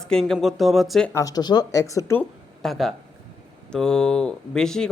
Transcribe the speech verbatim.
আজকে ইনকাম করতে হবে হচ্ছে আটশোশো একষট্টি টাকা। তো বেশি